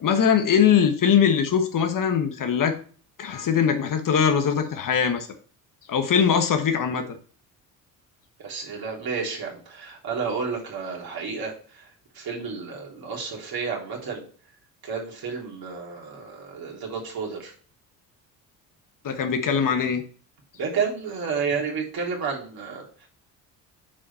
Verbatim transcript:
مثلا ايه الفيلم اللي شفته مثلا خلاك حسيت انك محتاج تغير نظرتك للحياة مثلا، او فيلم اثر فيك عامة؟ أسئلة ماشي يعني. أنا أقول لك الحقيقة، الفيلم اللي أثر فيا عامة كان فيلم ذا جاد فاذر. ده كان بيتكلم عن ايه؟ ده كان آه، يعني بيتكلم عن